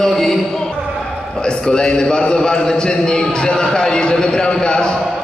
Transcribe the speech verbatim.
To jest kolejny bardzo ważny czynnik grze na hali, żeby bramkarz